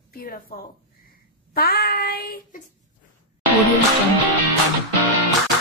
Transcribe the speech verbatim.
Beautiful. Bye!